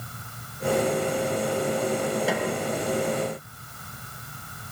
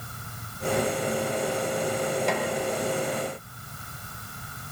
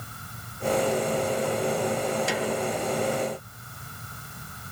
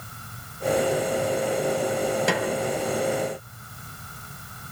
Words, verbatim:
(no speech)